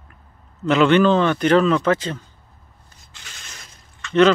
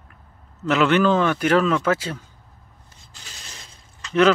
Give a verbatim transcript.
Me lo vino a tirar un mapache. Y ahora